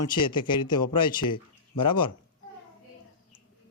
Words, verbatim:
છે તે કઈ રીતે વપરાય છે, બરાબર।